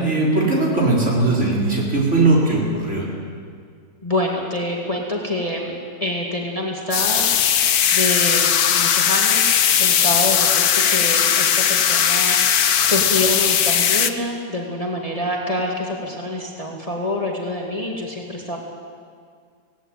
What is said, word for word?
Eh, ¿por qué no comenzamos desde el inicio? ¿Qué fue lo que ocurrió? Bueno, te cuento que eh, tenía una amistad de muchos años. Pensaba de repente que esta persona pues sí era una amistad genuina. De alguna manera, cada vez que esa persona necesitaba un favor o ayuda de mí, yo siempre estaba